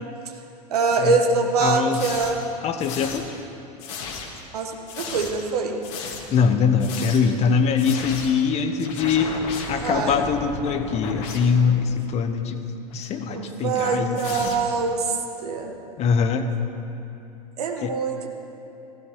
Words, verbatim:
Uh, Eslováquia... Áustria, você já foi? Áustria já foi, já foi. Não, ainda não, eu quero ir. Tá na minha lista de ir antes de acabar ah. tudo por aqui. Eu tenho esse plano de, sei lá, de pegar Vai e... Vai pra Áustria. Aham. Uhum. É muito